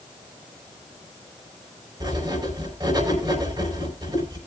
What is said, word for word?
(no speech)